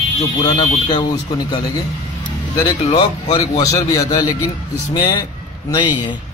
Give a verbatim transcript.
जो पुराना गुटखा है वो उसको निकालेंगे। इधर एक लॉक और एक वॉशर भी आता है, लेकिन इसमें नहीं है।